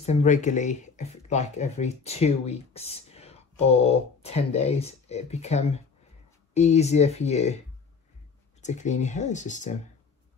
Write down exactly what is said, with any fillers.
them regularly, if, like every two weeks or ten days, it become easier for you to clean your hair system.